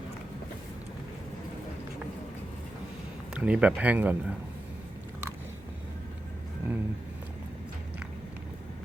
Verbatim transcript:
อันนี้แบบแห้งก่อนนะอืม